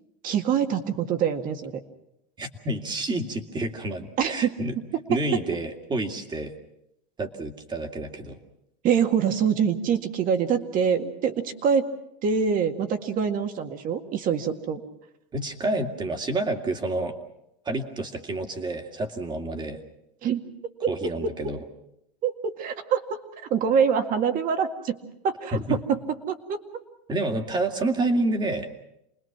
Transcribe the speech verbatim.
着替えたってことだよね、それ。いちいちっていうか、まあ、ぬ脱いで、ポイして、シャツ着ただけだけど。えー、ほら、そうじゃん、いちいち着替えて。だって、で、家帰って、また着替え直したんでしょ、いそいそと。家帰って、まあ、しばらく、その、パリッとした気持ちで、シャツのままで、コーヒー飲んだけど。ごめん、今、鼻で笑っちゃった。でも、たそのタイミングで、